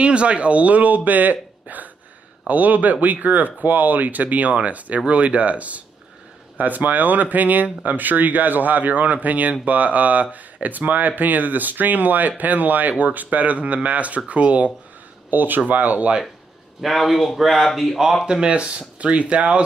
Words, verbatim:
Seems like a little bit, a little bit weaker of quality, to be honest. It really does. That's my own opinion. I'm sure you guys will have your own opinion, but uh, it's my opinion that the Streamlight pen light works better than the Mastercool ultraviolet light. Now we will grab the Optimus three thousand.